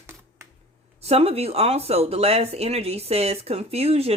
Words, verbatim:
Some of you also, the last energy says confusion